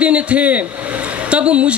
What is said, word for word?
देने थे तब मुझ